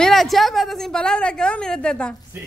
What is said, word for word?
Mira, Chef, hasta sin palabras quedó, mira, teta. Sí.